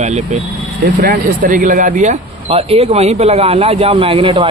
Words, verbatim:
वाले पे। ये फ्रेंड इस तरह की लगा दिया और एक वहीं पे लगाना है जहाँ मैग्नेट